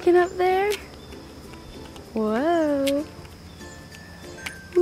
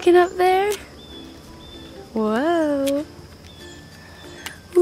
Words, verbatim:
Get up there. Whoa.